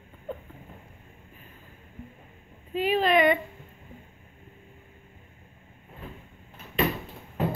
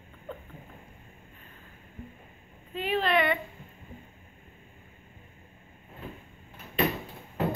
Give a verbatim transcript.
Taylor.